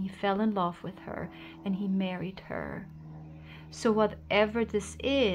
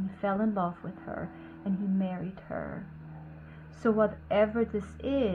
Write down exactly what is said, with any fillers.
He fell in love with her and he married her. So whatever this is,